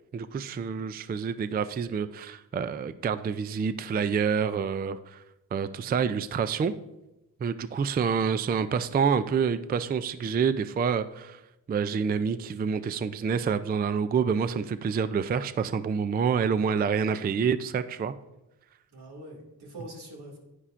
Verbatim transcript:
Du coup, je, je faisais des graphismes, euh, cartes de visite, flyers, euh, euh, tout ça, illustration. Euh, du coup, c'est un, c'est un passe-temps, un peu une passion aussi que j'ai. Des fois, euh, bah, j'ai une amie qui veut monter son business, elle a besoin d'un logo, ben moi, ça me fait plaisir de le faire. Je passe un bon moment. Elle, au moins, elle a rien à payer, tout ça, tu vois. Ah ouais, t'es fort aussi sur œuvre.